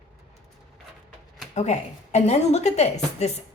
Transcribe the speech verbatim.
Okay, and then look at this, this